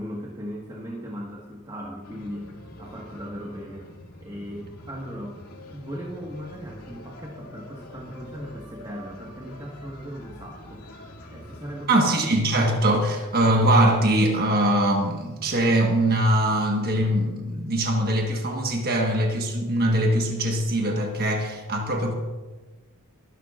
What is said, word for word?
uno che tendenzialmente mangia più tardi, quindi ha fatto davvero bene. E allora, volevo magari anche un pacchetto per questa promozione di queste perle, perché mi piacciono davvero un sacco. Eh, sarebbe... Ah sì sì, certo. Uh, guardi, uh, c'è una delle, diciamo, delle più famose terme, più, una delle più suggestive, perché ha proprio